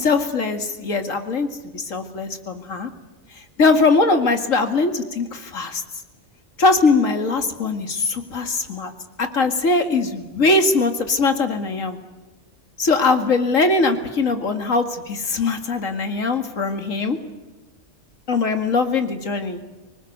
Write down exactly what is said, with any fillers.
Selfless, yes, I've learned to be selfless from her. Then from one of my siblings, I've learned to think fast. Trust me, my last one is super smart. I can say he's way smarter, smarter than I am. So I've been learning and picking up on how to be smarter than I am from him. And I'm loving the journey.